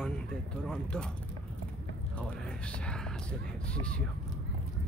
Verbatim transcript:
de Toronto ahora es hacer ejercicio